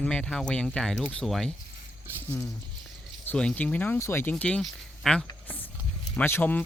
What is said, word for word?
แม่เท่าก็ยังจ่ายลูกสวยอืมสวยจริงๆพี่น้องสวยจริงๆเอามาชม